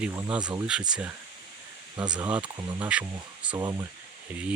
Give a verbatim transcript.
І вона залишиться на згадку на нашому з вами віці.